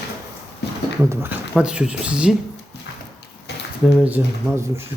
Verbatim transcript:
Hadi bakalım. Hadi çocuğum siz yiyin. Ne vereceğim? Mazlum şu.